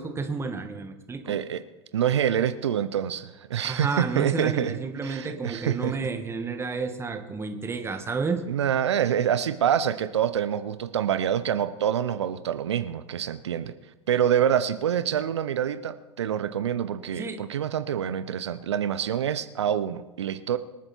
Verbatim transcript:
que es un buen anime, ¿me explico? Eh, eh, no es él, eres tú entonces. Ajá, no es el anime, simplemente como que no me genera esa como intriga, ¿sabes? Nada, es- es- así pasa, que todos tenemos gustos tan variados que a no todos nos va a gustar lo mismo, que se entiende. Pero de verdad, si puedes echarle una miradita, te lo recomiendo porque, porque es Sí, bastante bueno, interesante. La animación es a uno y la historia.